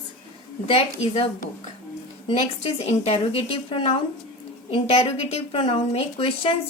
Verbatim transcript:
That is a book. Next is interrogative pronoun. Interrogative pronoun में questions